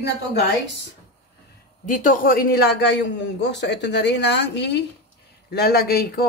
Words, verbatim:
na to guys. Dito ko inilagay yung munggo. So ito na rin ang ilalagay ko.